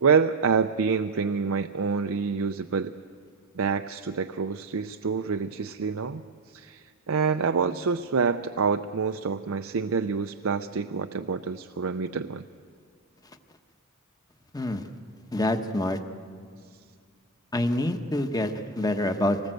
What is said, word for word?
Well, I've been bringing my own reusable bags to the grocery store religiously now. And I've also swapped out most of my single use plastic water bottles for a metal one. Hmm, that's smart. I need to get better about